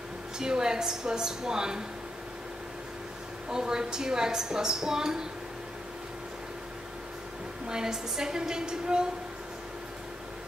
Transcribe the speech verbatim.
two x plus one over two x plus one minus the second integral